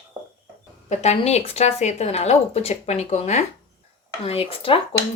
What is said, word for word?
இப்போ தண்ணி எக்ஸ்ட்ரா சேர்த்ததுனால உப்பு செக் பண்ணிக்கோங்க. எக்ஸ்ட்ரா கொஞ்சம்